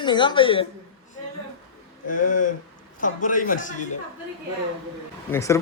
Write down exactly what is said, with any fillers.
नङा ओमफ्राय थाबबो रायो मानसि गैला नोंसोर